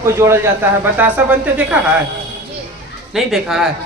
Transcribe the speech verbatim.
को जोड़ा जाता है। बतासा बनते देखा है? नहीं देखा है?